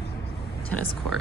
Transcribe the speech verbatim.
tennis court.